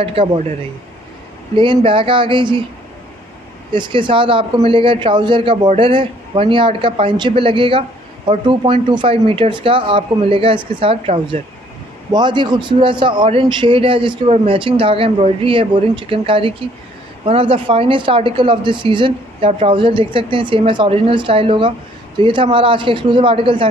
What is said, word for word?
Side का border है। ये प्लेन बैक आ गई जी। इसके साथ आपको मिलेगा ट्राउज़र का बॉर्डर है, वन यार्ड का पांचे पे लगेगा और two point two five metres का आपको मिलेगा इसके साथ ट्राउज़र। बहुत ही खूबसूरत सा ऑरेंज शेड है जिसके ऊपर मैचिंग धागा एम्ब्रॉयडरी है बोरिंग चिकनकारी की। One of the finest article of this season. आप ट्राउज़र देख सकते हैं, सेम एस ओरिजिनल स्टाइल होगा। तो ये था हमारा आज का एक्सक्लूसिव आर्टिकल।